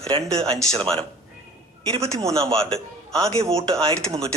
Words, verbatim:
രണ്ട് അഞ്ച് ശതമാനം. ഇരുപത്തിമൂന്നാം വാർഡ് ആകെ വോട്ട് ആയിരത്തി മുന്നൂറ്റി